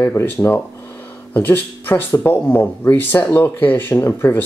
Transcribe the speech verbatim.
but it's not. And just press the bottom one, reset location and privacy.